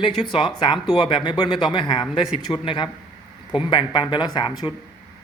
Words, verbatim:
เลขชุดสอง สามตัวแบบไม่เบิ้ลไม่ต้องไม่หามได้สิบชุดนะครับผมแบ่งปันไปแล้วสามชุด